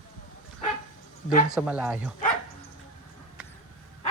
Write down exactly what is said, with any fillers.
doon sa malayo.